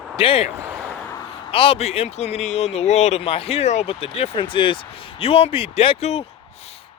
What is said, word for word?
damn, I'll be implementing you in the world of my hero, but the difference is you won't be Deku,